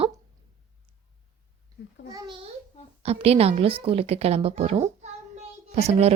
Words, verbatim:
அப்படியே நாங்களும் ஸ்கூலுக்கு கிளம்ப போகிறோம். பசங்களும்